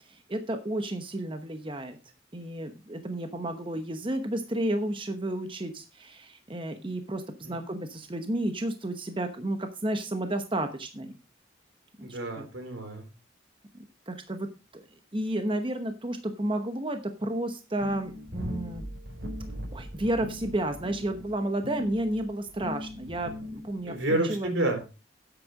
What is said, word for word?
Это очень сильно влияет. И это мне помогло язык быстрее, лучше выучить, э, и просто познакомиться с людьми, и чувствовать себя, к ну, как ты знаешь, самодостаточной. Вот Да, что понимаю. Так что вот и, наверно, то, что помогло- это просто, м, ой, вера в себя. Знаешь, я вот была молодая, мне не было страшно. Я помню, я Вера в получила себя?